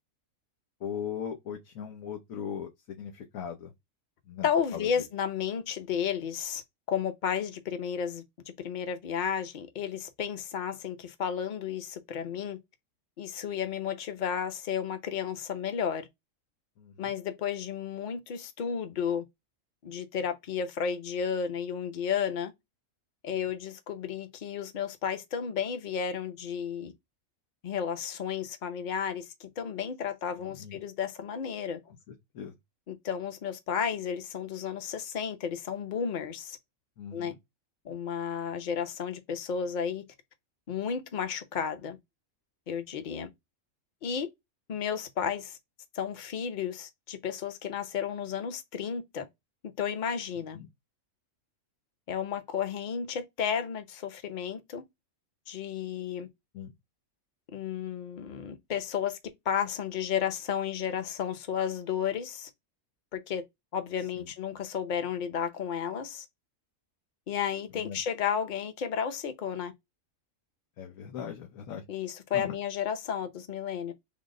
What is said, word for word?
Ou ou tinha um outro significado nessa fala Talvez dele? na mente deles, como pais de primeiras de primeira viagem, eles pensassem que falando isso pra mim, isso ia me motivar a ser uma criança melhor. Uhum. Mas depois de muito estudo, de terapia freudiana e junguiana, eu descobri que os meus pais também vieram de relações familiares que também tratavam os Sim, filhos dessa maneira. com certeza. Então os meus pais, eles são dos anos sessenta, eles são boomers, né, Uhum. uma geração de pessoas aí muito machucada, eu diria. E meus pais são filhos de pessoas que nasceram nos anos trinta, então imagina, Uhum. é uma corrente eterna de sofrimento, de, Sim. hum, pessoas que passam de geração em geração suas dores, porque Sim. obviamente nunca souberam lidar com elas, e aí tem que É. chegar alguém e quebrar o ciclo, né. É verdade, é verdade. E isso foi Não, a ma minha geração, a dos milênio.